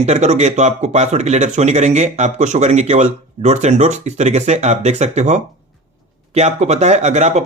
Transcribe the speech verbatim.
Enter करोगे तो आपको पासवर्ड के लेटर शो नहीं करेंगे, आपको शो करेंगे केवल डॉट्स एंड डॉट्स। इस तरीके से आप देख सकते हो। क्या आपको पता है, अगर आप